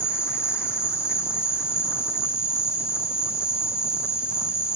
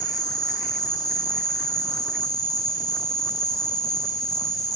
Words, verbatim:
(no speech)